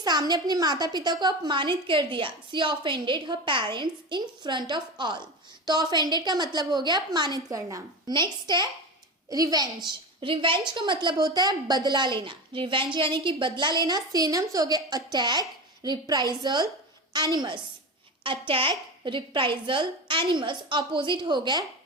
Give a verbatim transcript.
सामने अपने माता पिता को अपमानित कर दिया। She offended her parents in front of all. तो ऑफेंडेड का मतलब हो गया अपमानित करना। नेक्स्ट है रिवेंज। रिवेंज का मतलब होता है बदला लेना। रिवेंज यानी कि बदला लेना। सिनोनिम्स हो गए attack, reprisal, एनिमस। Attack, reprisal, एनिमस। Opposite हो गया